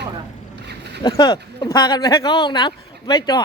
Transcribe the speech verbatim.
พากันไปเข้าห้องน้ำไม่จอด